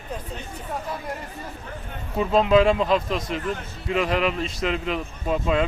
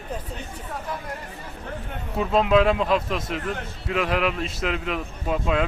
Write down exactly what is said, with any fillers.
Kurban Bayramı haftasıydı. Biraz herhalde işleri biraz bayağı